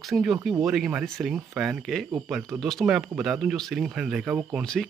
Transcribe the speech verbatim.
Boxing जो कि वो रहेगी हमारी सीलिंग फ़ैन के ऊपर। तो दोस्तों मैं आपको बता दूं जो सीलिंग फ़ैन रहेगा वो कौन सी